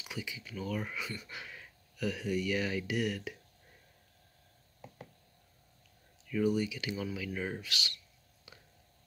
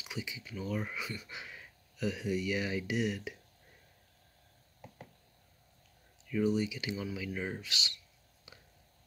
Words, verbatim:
click ignore. uh, yeah, I did. You're really getting on my nerves.